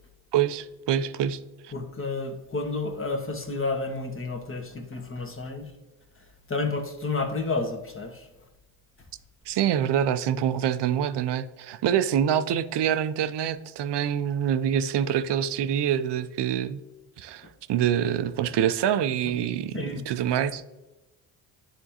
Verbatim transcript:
Pois, pois, pois. Porque quando a facilidade é muito em obter este tipo de informações, também pode se tornar perigosa, percebes? Sim, é verdade, há sempre um revés da moeda, não é? Mas é assim, na altura que criaram a internet também havia sempre aquelas teorias de, que- de conspiração e, e Sim. tudo mais.